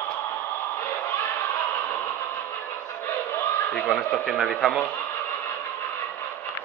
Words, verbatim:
Y con esto finalizamos.